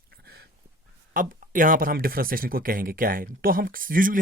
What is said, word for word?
अब यहाँ पर हम डिफरेंशिएशन को कहेंगे क्या है, तो हम यूजुअली